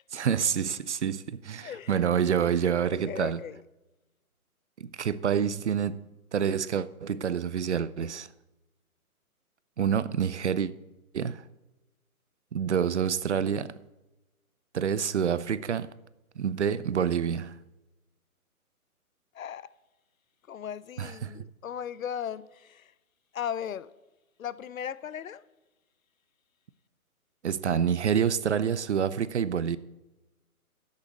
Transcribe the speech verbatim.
Sí, sí, sí, sí. Bueno, voy yo, voy yo, a ver qué Ok, tal. ok. ¿Qué país tiene tres capitales oficiales? Uno, Nigeria. Dos, Australia. Tres, Sudáfrica. D, Bolivia. ¿Cómo así? Oh my God. A ver, ¿la primera cuál era? Está Nigeria, Australia, Sudáfrica y Bolivia.